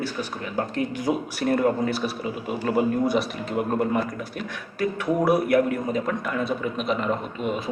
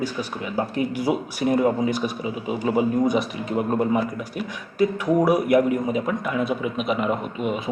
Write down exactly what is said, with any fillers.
Discuss करूयात. बाकी जो सिनेरिओ आपण डिस्कस करत होतो ग्लोबल न्यूज असतील किंवा ग्लोबल मार्केट असतील ते थोडं या व्हिडिओमध्ये आपण टाळण्याचा प्रयत्न करणार आहोत.